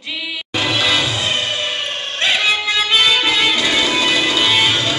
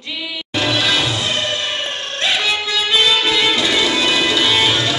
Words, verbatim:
G